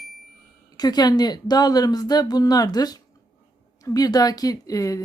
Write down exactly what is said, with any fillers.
kökenli dağlarımız da bunlardır. Bir dahaki e,